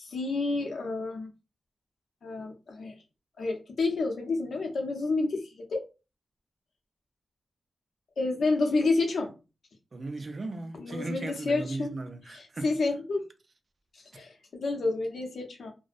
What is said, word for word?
Sí, ah, ah, a ver, a ver, ¿qué te dije? ¿dos mil diecinueve? Tal vez dos mil diecisiete. Es del dos mil dieciocho. ¿dos mil dieciocho? No, sí, dos mil dieciocho. Sí, sí. Es del dos mil dieciocho.